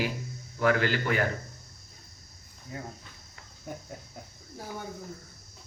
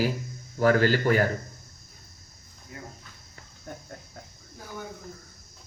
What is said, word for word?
వారు వెళ్ళిపోయారు.